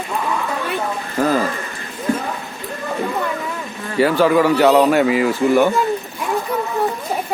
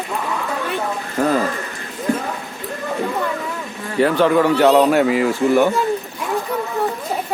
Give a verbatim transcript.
Games ఆడుకోవడం చాలా ఉన్నాయి మీ స్కూల్లో.